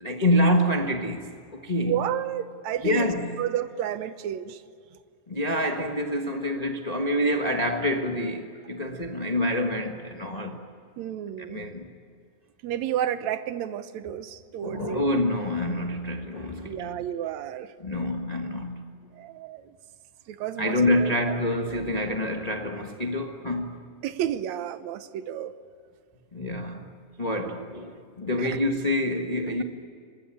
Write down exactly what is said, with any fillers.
like in large quantities. Okay. What? I think it's Yes. because of climate change. Yeah, I think this is something related to, or maybe they have adapted to the, you can say, no, environment and all. I Hmm. mean, Maybe you are attracting the mosquitoes towards you. oh no, I'm not attracting the Yeah, mosquitoes. you are. No, I'm not. Yes, because I don't mosquitoes. attract girls. You think I can attract a mosquito? Huh. Yeah, mosquito. Yeah. What? The way you say, you, you,